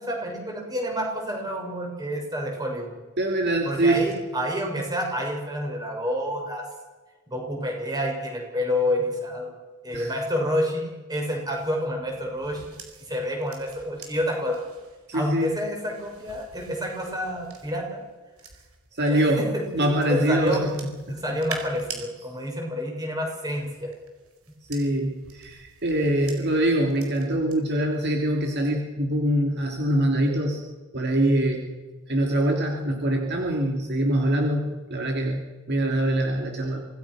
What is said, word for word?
esa película tiene más cosas de Dragon Ball que esta de Hollywood. Porque sí. ahí, ahí, aunque sea, hay esferas de dragonas, Goku pelea y tiene el pelo erizado. El maestro Roshi es el, actúa como el maestro Roshi, y se ve como el maestro Roshi y otras cosas. Sí, aunque sí. Sea esa copia, esa cosa pirata, salió más parecido. Salió, salió más parecido. Como dicen por ahí, tiene más esencia. Sí. Eh, Rodrigo, me encantó mucho. Ya no sé que tengo que salir un, a hacer unos mandaditos por ahí. Eh, en otra vuelta nos conectamos y seguimos hablando. La verdad que muy agradable la, la charla.